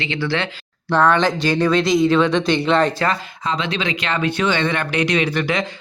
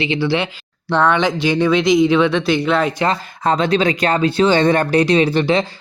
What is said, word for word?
നാളെ ജനുവരി ഇരുപത് തിങ്കളാഴ്ച അവധി പ്രഖ്യാപിച്ചു എന്നൊരു അപ്ഡേറ്റ് വരുന്നുണ്ട്.